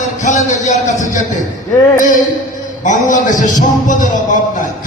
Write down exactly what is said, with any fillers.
খালেদা জিয়ার কাছে যেতে এই বাংলাদেশের সম্পদের অভাব নাই।